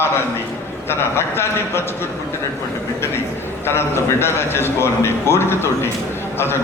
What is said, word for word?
తన రక్తాన్ని పంచుకుని పుట్టినటువంటి బిడ్డని తనంత బిడ్డగా చేసుకోవాలనే కోరికతోటి అతను